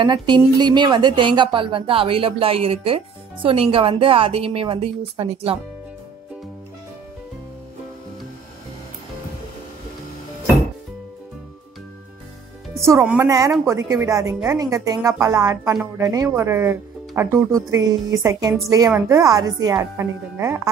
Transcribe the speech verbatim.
ஏன்னா டின்லையுமே வந்து தேங்காய் பால் வந்து அவைலபிளாக இருக்கு. ஸோ நீங்க வந்து அதையுமே வந்து யூஸ் பண்ணிக்கலாம். ஸோ ரொம்ப நேரம் கொதிக்க விடாதீங்க. நீங்க தேங்காய் பால் ஆட் பண்ண உடனே ஒரு டூ டு த்ரீ செகண்ட்ஸ்லயே வந்து அரிசி ஆட் பண்ணிடுங்க.